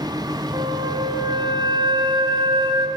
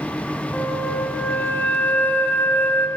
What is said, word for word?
(no speech)